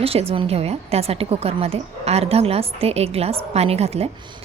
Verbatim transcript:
शिजवून घेऊया. त्यासाठी कुकरमध्ये अर्धा ग्लास ते एक ग्लास पाणी घातलं.